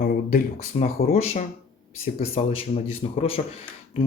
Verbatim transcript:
Делюкс. Вона хороша. Всі писали, що вона дійсно хороша.